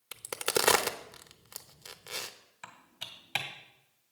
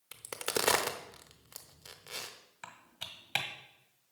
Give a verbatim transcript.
(no speech)